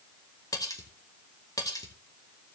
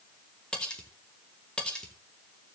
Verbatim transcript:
(no speech)